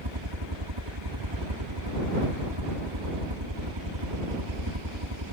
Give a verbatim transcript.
(no speech)